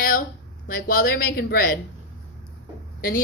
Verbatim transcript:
Like, while they're making bread,